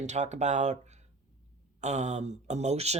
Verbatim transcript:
and talk about um, emotion.